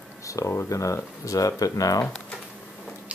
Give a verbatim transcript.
So we're going to zap it now.